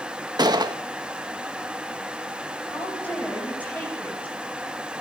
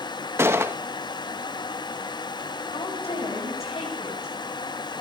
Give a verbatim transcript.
After